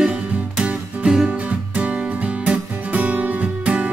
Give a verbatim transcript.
(no speech)